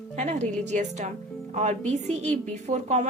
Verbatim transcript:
है ना, religious term. और बीसीई बिफोर कॉमन